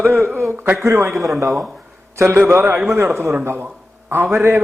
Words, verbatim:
അത് കൈക്കൂലി വാങ്ങിക്കുന്നവരുണ്ടാവാം, ചിലർ വേറെ അഴിമതി നടത്തുന്നവരുണ്ടാവാം. അവരെ